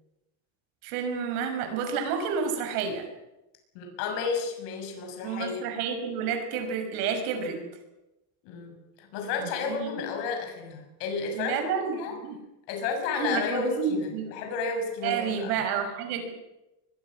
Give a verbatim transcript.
فيلم مهما بُص لأ ممكن مسرحية. م آه ماشي، ماشي مسرحية. مسرحية الولاد كبرت العيال كبرت. إمم، ما اتفرّجتش عليها برضه من أولها لآخرها. ال اتفرّجت لا، لا، لا. اتفرّجت على رايا وسكينة، باحب رايا وسكينة جدًا هاري على فكرة. بقى وحاجة ك